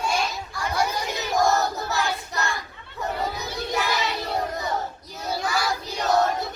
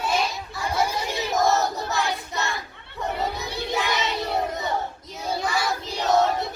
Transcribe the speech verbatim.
Atatürk oldu başkan, korudu güzel yurdu. Yılmaz bir ordu